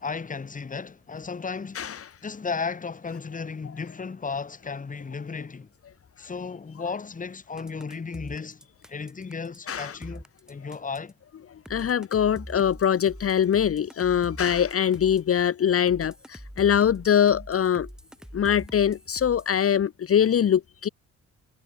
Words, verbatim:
I can see that. Uh, sometimes just the act of considering different paths can be liberating. So, what's next on your reading list? Anything else catching your eye? I have got uh, Project Hail Mary uh, by Andy Weir lined up. Allowed the uh, Martin, so I am really looking.